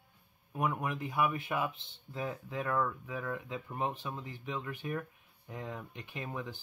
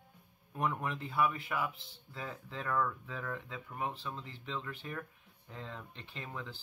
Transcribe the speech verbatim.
one one of the hobby shops that that are that are that promote some of these builders here. Um, it came with a